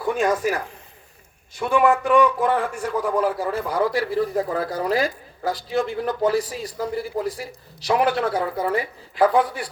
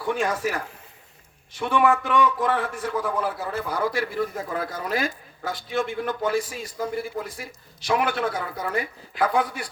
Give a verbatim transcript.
খুনি হাসিনা শুধুমাত্র কোরআন হাদিসের কথা বলার কারণে, ভারতের বিরোধিতা করার কারণে, রাষ্ট্রীয় বিভিন্ন পলিসি, ইসলাম বিরোধী পলিসির সমালোচনা করার কারণে হেফাজতে